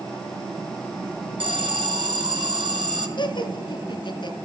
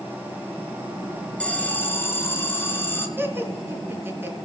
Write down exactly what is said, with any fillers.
(no speech)